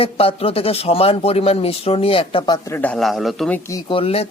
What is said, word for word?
এক পাত্র থেকে সমান পরিমাণ মিশ্রণ নিয়ে একটা পাত্রে ঢালা হলো, তুমি কি করলে?